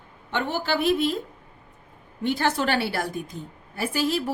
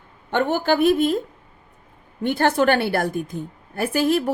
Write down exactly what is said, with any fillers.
और वो कभी भी मीठा सोडा नहीं डालती थी, ऐसे ही